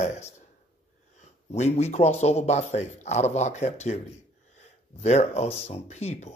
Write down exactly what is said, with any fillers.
past. When we cross over by faith out of our captivity, there are some people